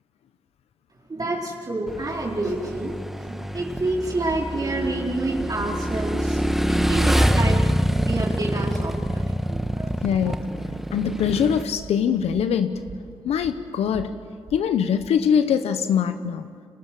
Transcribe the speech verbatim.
That's true, I agree with you. It feels like we are reviewing ourselves just like we are data software. Right. And the pressure of staying relevant. My god, even refrigerators are smart now.